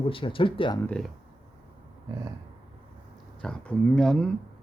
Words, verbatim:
글씨가 절대 안 돼요. 예. 자, 분면